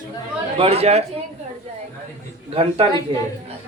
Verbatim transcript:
बढ़ जाए, घंटा लिखे।